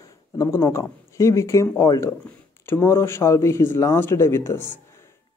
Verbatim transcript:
നമുക്ക് നോക്കാം. He became old. Tomorrow shall be his last day with us.